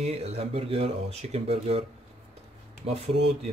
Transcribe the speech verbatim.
الهمبرجر او الشيكن برجر مفروض